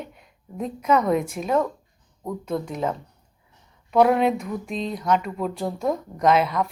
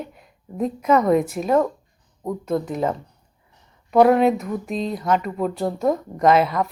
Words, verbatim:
দীক্ষা হয়েছিল? উত্তর দিলাম, পরনে ধুতি, হাঁটু পর্যন্ত, গায়ে হাফ